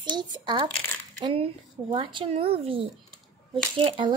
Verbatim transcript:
seats up and watch a movie with your